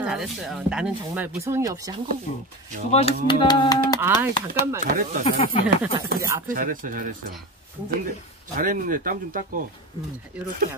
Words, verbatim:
잘했어요. 나는 정말 무성의 없이 한 거고. 응. 수고하셨습니다. 아, 잠깐만요. 잘했다, 잘했어. 자, 앞에서. 잘했어, 잘했어. 근데 잘했는데 땀 좀 닦어. 음. 자, 이렇게.